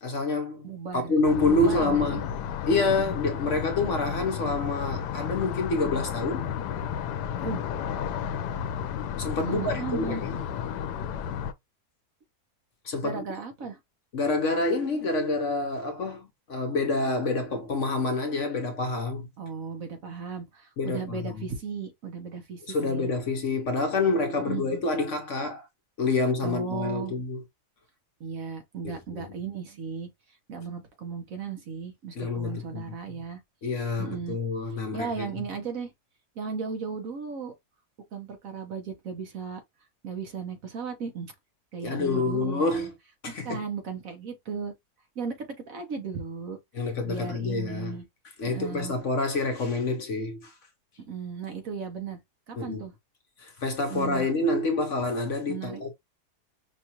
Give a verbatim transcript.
Asalnya Bubar. punung-punung selama iya mereka tuh marahan selama ada mungkin tiga belas tahun. Uh. Sempat bubar itu mereka. Sempat gara-gara apa? Gara-gara ini, gara-gara apa? Uh, beda beda pemahaman aja, beda paham. Oh, beda paham. Beda udah paham. beda visi, udah beda visi. Sudah beda visi. Padahal kan mereka berdua hmm. itu adik kakak, Liam sama oh. Noel tuh. Iya, enggak gitu. Enggak ini sih. Nggak menutup kemungkinan sih meskipun saudara ya. Iya hmm. betul. Nah, ya yang ini aja deh, jangan jauh-jauh dulu. Bukan perkara budget nggak bisa nggak bisa naik pesawat nih. Kayak Aduh. Bukan bukan kayak gitu. Yang deket-deket aja dulu. Yang deket-deket aja ini. Ya. Nah itu hmm. Pesta Pora sih recommended sih. Hmm, nah itu ya benar. Kapan hmm. tuh? Pesta Pora hmm. ini nanti bakalan ada di tanggal